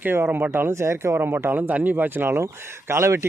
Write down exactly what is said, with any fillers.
இயற்கை உரம் போட்டாலும் செயற்கை உரம் போட்டாலும் தண்ணி பாய்ச்சினாலும் களை வெட்டி